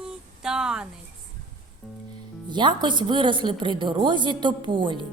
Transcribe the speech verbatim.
танець. Якось виросли при дорозі тополі.